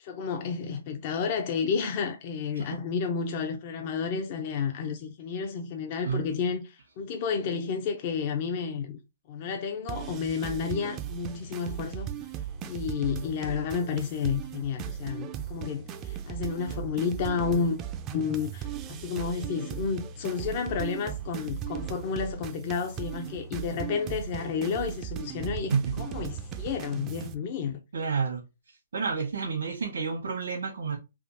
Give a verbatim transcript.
Yo como es- espectadora te diría, eh, admiro mucho a los programadores, a, la- a los ingenieros en general, porque Mm, tienen un tipo de inteligencia que a mí me, o no la tengo o me demandaría muchísimo esfuerzo y, y la verdad me parece genial. O sea, es como que hacen una formulita, un, un- así como vos decís, un- solucionan problemas con, con fórmulas o con teclados y demás que, y de repente se arregló y se solucionó y es como hicieron, Dios mío. claro. Bueno, a veces a mí me dicen que hay un problema con el